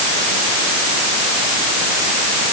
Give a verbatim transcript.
(no speech)